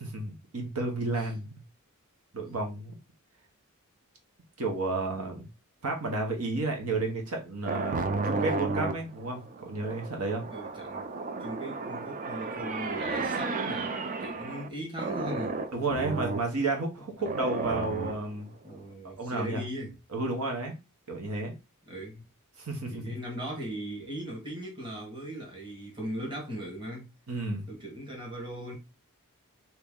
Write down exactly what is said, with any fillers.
Inter Milan, đội bóng kiểu ờ, Pháp mà đá với Ý lại nhớ đến cái trận ờ, chung kết World Cup ấy đúng không? Cậu nhớ đến cái trận đấy không? Ừ, trận chung kết World Cup hai không không sáu này trận Ý thắng luôn mà. Đúng rồi đấy, mà mà Zidane húc húc húc đầu vào ờ, ông nào nhỉ? Serie ấy. Ừ đúng rồi đấy, kiểu như thế. Ừ. Thì năm đó thì Ý nổi tiếng nhất là với lại phòng ngự đá phòng ngự mà Ừ. đội trưởng Cannavaro